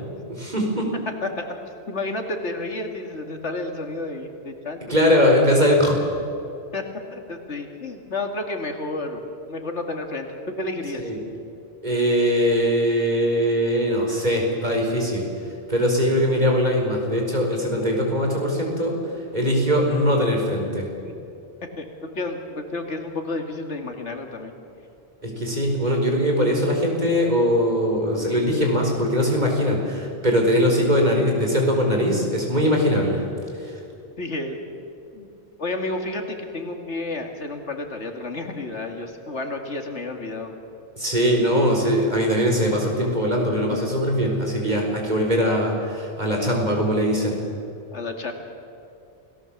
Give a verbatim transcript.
Imagínate, te ríes y se te sale el sonido de, de chancho. Claro, empieza a... Sí. No, creo que mejor, mejor no tener frente. ¿Tú qué elegirías? Sí. Eh, no sé, está difícil. Pero sí, yo creo que me iría por la misma. De hecho, el setenta y dos coma ocho por ciento eligió no tener frente. Yo creo, creo que es un poco difícil de imaginarlo también. Es que sí, bueno, yo creo que por eso la gente o se lo eligen más, porque no se lo imaginan. Pero tener el hocico de nariz, de cerdo por nariz, es muy imaginable. Dije, oye amigo, fíjate que tengo que hacer un par de tareas de la universidad. Yo estoy jugando aquí, ya se me había olvidado. Sí, no, sí, a mí también se me pasó el tiempo volando, pero lo pasé súper bien. Así que ya, hay que volver a, a la chamba, como le dicen. A la chat.